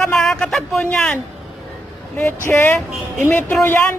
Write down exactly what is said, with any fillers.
Makakatagpo niyan. Leche, imetro yan.